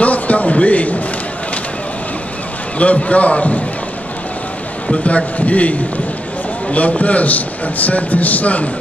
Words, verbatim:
Not that we love God, but that He loved us and sent His Son